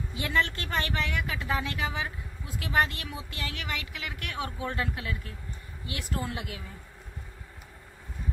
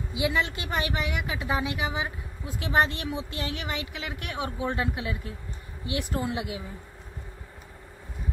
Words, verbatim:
ये नल की पाइप आएगा कटदाने का वर्क, उसके बाद ये मोती आएंगे व्हाइट कलर के और गोल्डन कलर के, ये स्टोन लगे हुए हैं।